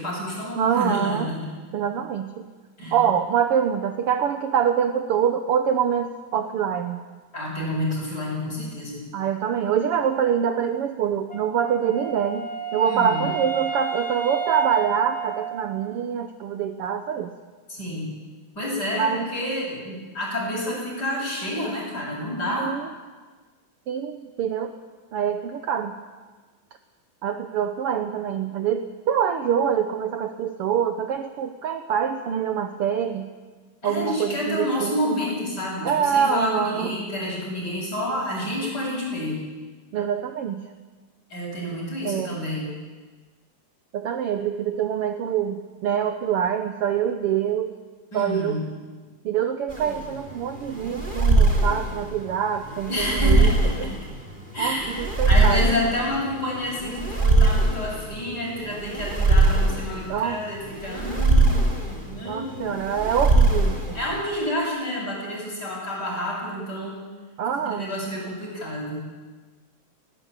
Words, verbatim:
Aham, exatamente. Ó, uma pergunta: ficar conectado o tempo todo ou ter momentos offline? Ah, eu também. Hoje mesmo eu falei, ainda falei com meu esposo, não vou atender ninguém, eu vou falar com ele, vou ficar, eu só vou trabalhar, ficar quieto na minha, tipo, vou deitar, só isso. Mas, sim, sim, entendeu? Aí é complicado. Aí eu prefiro offline também. Às vezes, sei lá, enjoa de conversar com as pessoas, só quer, tipo, ficar em paz, quer ver uma série, Mas a alguma gente coisa quer assim ter o do nosso tipo. momento, sabe? Tipo, sem falar com É, ninguém, interagir com ninguém, só a gente com a gente mesmo. exatamente. É, eu tenho muito isso É, também. eu também, eu prefiro ter um momento, né, offline, só eu e Deus, só eu. Uhum. E Deus não quer ficar enchendo um monte de gente, né, no saco, no WhatsApp, ficar enchendo isso. Nossa, que gente Às vezes cansada. até uma companhia assim que tu não tá muito afim, aí tu já tem que aturar pra você mal educada, Nossa, e fica. "Hum, nossa Não. senhora, é horrível isso. É um desgaste, né? A bateria social acaba rápido, então fica um Ah, negócio meio complicado.